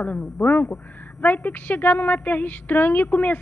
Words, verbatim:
no banco, vai ter que chegar numa terra estranha e começar